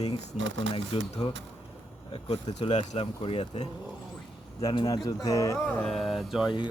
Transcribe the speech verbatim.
নতুন এক যুদ্ধ করতে চলে আসলাম কোরিয়াতে। জানি না যুদ্ধে জয়